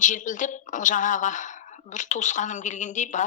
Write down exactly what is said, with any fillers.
желпілдеп жаңағы бір туысқаным келгендей